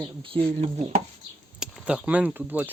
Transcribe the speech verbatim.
Б'є любов. Так, в мене тут двадцять